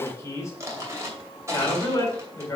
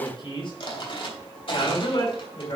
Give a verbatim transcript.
keys. That'll do it.